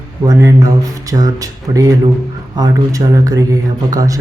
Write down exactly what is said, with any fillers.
one and half charge ಪಡೆಯಲು auto ಚಾಲಕರಿಗೆ ಅವಕಾಶ